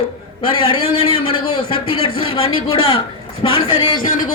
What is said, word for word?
మరి అడగంగానే మనకు సర్టిఫికెట్స్ ఇవన్నీ కూడా స్పాన్సర్ చేసినందుకు